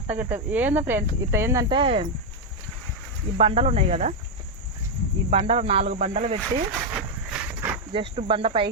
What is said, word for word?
అట్టగట్ట ఏందో ఫ్రెండ్స్ ఇట్లా ఏంటంటే ఈ బండలు ఉన్నాయి కదా, ఈ బండలు నాలుగు బండలు పెట్టి జస్ట్ బండ పై